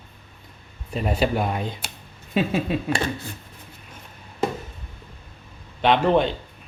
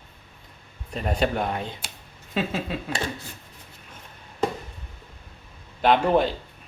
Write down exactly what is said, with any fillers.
เสร็จแล้วเรียบร้อยตามด้วย